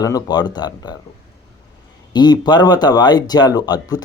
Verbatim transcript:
పాడుతారు. ఈ పర్వత వాయిద్యాలు అద్భుతం.